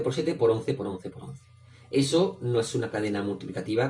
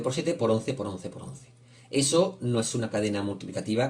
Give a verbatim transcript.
por siete por once por once por once. Eso no es una cadena multiplicativa